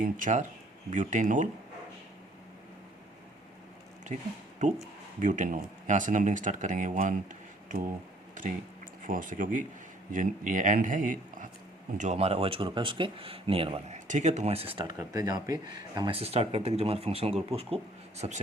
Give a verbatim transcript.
तीन चार ब्यूटेनॉल, ठीक है, टू ब्यूटेनॉल। यहाँ से नंबरिंग स्टार्ट करेंगे वन टू थ्री फोर से, क्योंकि जो ये एंड है ये जो हमारा OH ग्रुप है उसके नियर वाला है, ठीक है। तो हम ऐसे स्टार्ट करते हैं, जहाँ पे हम ऐसे स्टार्ट करते हैं कि जो हमारा फंक्शनल ग्रुप है उसको सबसे